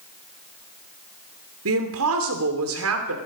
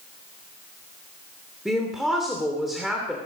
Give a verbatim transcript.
The impossible was happening.